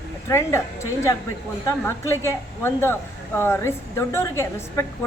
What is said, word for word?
trend change ಆಗಬೇಕು ಅಂತ ಮಕ್ಕಳಿಗೆ ಒಂದು ರಿಸ್ ದೊಡ್ಡವರಿಗೆ ರೆಸ್ಪೆಕ್ಟ್